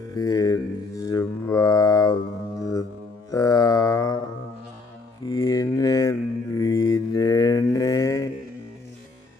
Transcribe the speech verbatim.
Viene, viene,